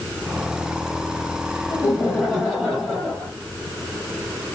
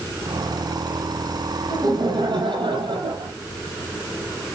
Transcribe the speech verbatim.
(no speech)